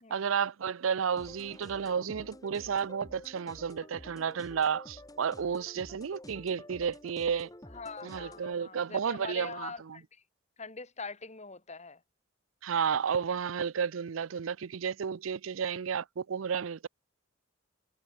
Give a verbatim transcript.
अगर आप डलहौजी, तो डलहौजी में तो पूरे साल बहुत अच्छा मौसम रहता है, ठंडा ठंडा। और ओस जैसे नहीं होती, गिरती रहती है हाँ हाँ, हल्का हल्का, जैसे बहुत बढ़िया हमारे वहाँ यहाँ का। ठंडी ठंडी स्टार्टिंग में होता है। हाँ, और वहाँ हल्का धुंधला धुंधला, क्योंकि जैसे ऊंचे ऊंचे जाएंगे आपको कोहरा मिलता